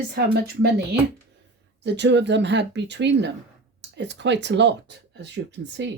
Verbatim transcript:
This is how much money the two of them had between them. It's quite a lot, as you can see.